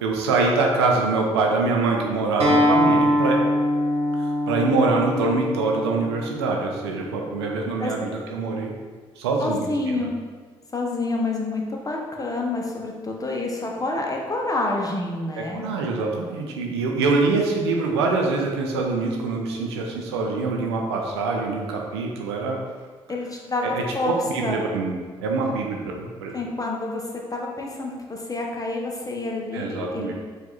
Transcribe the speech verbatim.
Eu saí da casa do meu pai e da minha mãe, que moravam em família, pra ir pra ir morar no dormitório da universidade, ou seja, foi a primeira vez na minha Mas vida que eu morei sozinho, assim, né. sozinho, sozinho, mas muito bacana, mas sobretudo isso, a cora é coragem, É né. coragem, exatamente. E eu e eu li esse livro várias vezes aqui nos Estados Unidos, quando eu me sentia, assim, sozinho, eu li uma passagem, li um capítulo, era Ele te dava é é tipo uma bíblia força. pra mim, é uma bíblia pra pra mim. Sim, quando você estava pensando que você ia cair, você ia ali Exatamente. e